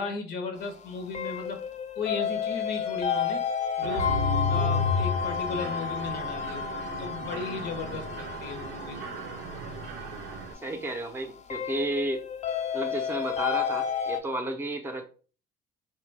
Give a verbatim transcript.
ही जबरदस्त मूवी में मतलब कोई ऐसी चीज़ नहीं छोड़ी उन्होंने जो एक पर्टिकुलर मूवी में ना डाली, तो बड़ी ही जबरदस्त लगती है मूवी। सही कह रहे हो भाई, क्योंकि मतलब जैसे मैं बता रहा था, ये तो अलग ही तरह